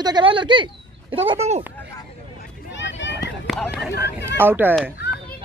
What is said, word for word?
इधर करो लड़की, इधर बोल आउट है।